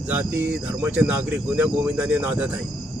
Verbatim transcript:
जाती धर्माचे नागरिक गुन्ह्या गोविंदाने नांदत आहेत.